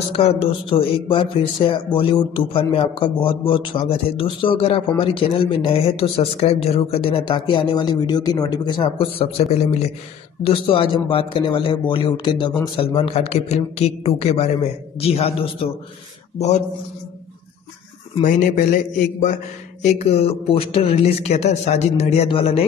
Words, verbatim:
नमस्कार दोस्तों, एक बार फिर से बॉलीवुड तूफान में आपका बहुत बहुत स्वागत है। दोस्तों, अगर आप हमारी चैनल में नए हैं तो सब्सक्राइब जरूर कर देना ताकि आने वाली वीडियो की नोटिफिकेशन आपको सबसे पहले मिले। दोस्तों, आज हम बात करने वाले हैं बॉलीवुड के दबंग सलमान खान की फिल्म किक टू के बारे में। जी हाँ दोस्तों, बहुत महीने पहले एक बार एक पोस्टर रिलीज किया था साजिद नडियाद वाला ने,